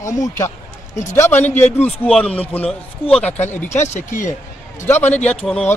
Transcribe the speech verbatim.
Omuka. Into that one, they do school on the school work. I can educate Shaki. To that one, they are to know